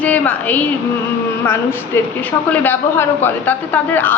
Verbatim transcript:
যে এই মানুষদেরকে সকলে ব্যবহারও করে, তাতে তাদের